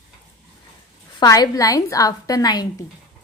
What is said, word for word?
five lines after ninety.